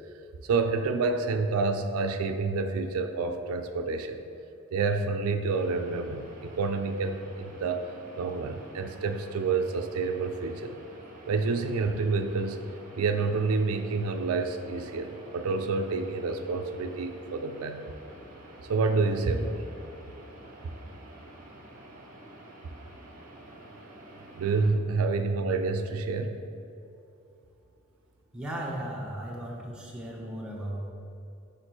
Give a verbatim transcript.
So, electric bikes and cars are shaping the future of transportation. They are friendly to our environment, economical in the long run, and steps towards sustainable future. By choosing electric vehicles, we are not only making our lives easier, but also taking responsibility for the planet. So, what do you say more? Do you have any more ideas to share? Yeah, yeah, I want to share more about.